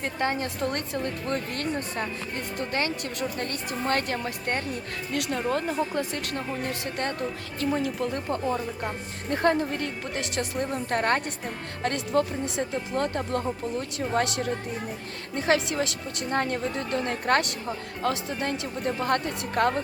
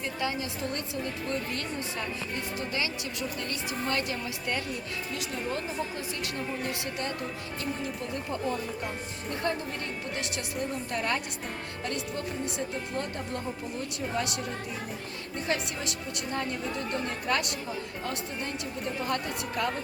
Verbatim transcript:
Вітання, столиця Литви, Вільнюса, від студентів, журналістів медіа-майстерні Міжнародного класичного університету імені Пилипа Орлика. Нехай Новий рік буде щасливим та радісним, а Різдво принесе тепло та благополуччя у ваші родини. Нехай всі ваші починання ведуть до найкращого, а у студентів буде багато цікавих